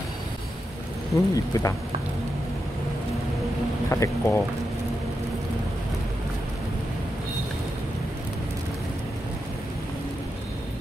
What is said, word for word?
음, 이쁘다. 다 내꺼.